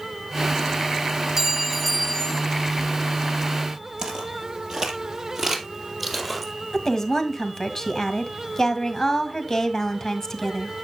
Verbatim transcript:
But there's one comfort, she added, gathering all her gay valentines together.